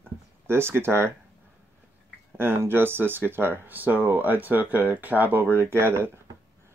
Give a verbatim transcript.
this guitar and just this guitar. So I took a cab over to get it,